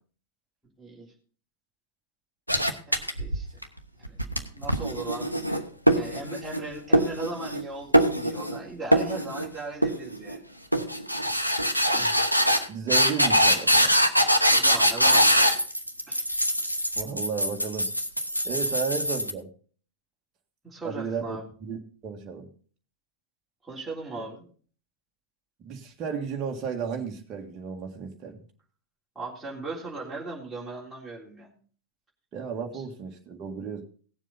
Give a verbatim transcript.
İyi. İşte. Yani nasıl olur abi? Yani Emre, Emre, Emre ne zaman iyi olduğunu biliyorsa idare, her zaman idare edebiliriz yani. Düzeldi mi inşallah? Ne zaman, ne zaman? Vallahi bakalım. Evet, sana ne soracağım? Ne soracaksın abi? Konuşalım. Konuşalım mı abi? Bir süper gücün olsaydı hangi süper gücün olmasını isterdin? Abi sen böyle sorular nereden buluyorsun ben anlamıyorum ya. Ya laf olsun işte, dolduruyoruz.